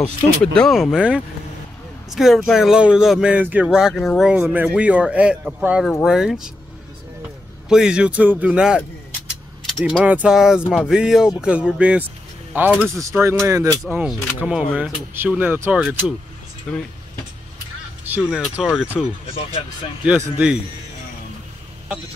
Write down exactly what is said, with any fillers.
Stupid dumb, man. Let's get everything loaded up, man. Let's get rocking and rolling, man. We are at a private range. Please, YouTube, do not demonetize my video because we're being... All this is straight land that's owned. Come on, man. Too. Shooting at a target, too. Let me... Shooting at a target, too. They both have the same... Yes, indeed.